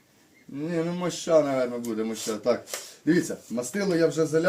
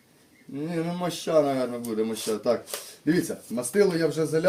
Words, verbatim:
Ні, ну моща, мабуть, буде моща. Так, дивіться, мастило я вже заляв.